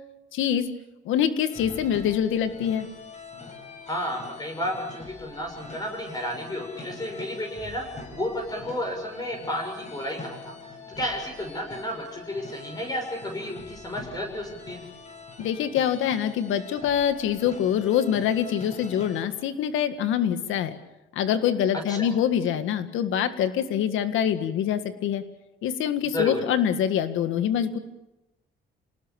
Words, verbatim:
चीज़ उन्हें किस चीज़ से मिलती-जुलती लगती है? हाँ, कई बार बच्चों की तुलना सुनकर ना बड़ी हैरानी भी होती है। जैसे मेरी बेटी ने ना गोल पत्थर को असल में पानी की गोलाई कहा था। तो क्या ऐसी तुलना करना बच्चों के लिए सही है या इससे कभी उनकी समझ गलत भी हो सकती है? देखिए क्या होता है ना कि बच्चों का चीज़ों को रोज़मर्रा की चीज़ों से जोड़ना सीखने का एक अहम हिस्सा है। अगर कोई अच्छा, गलतफहमी हो भी जाए ना तो बात करके सही जानकारी दी भी जा सकती है। इससे उनकी सोच ज़रूर। और नज़रिया दोनों ही मजबूत